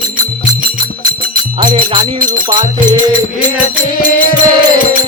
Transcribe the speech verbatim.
अरे रानी रूपा के विनती रे